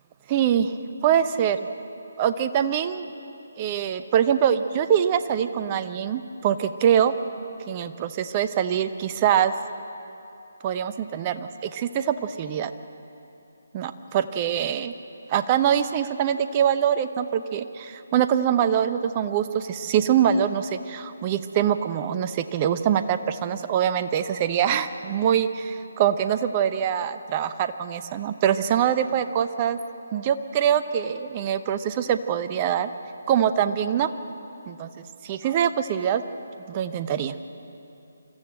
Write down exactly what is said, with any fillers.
Sí, puede ser. Ok, también, eh, por ejemplo, yo diría salir con alguien porque creo que en el proceso de salir quizás podríamos entendernos. ¿Existe esa posibilidad? No, porque acá no dicen exactamente qué valores, ¿no? Porque una cosa son valores, otras son gustos. Si, si es un valor, no sé, muy extremo, como, no sé, que le gusta matar personas, obviamente eso sería muy, como que no se podría trabajar con eso, ¿no? Pero si son otro tipo de cosas, yo creo que en el proceso se podría dar, como también no. Entonces, si existe la posibilidad, lo intentaría.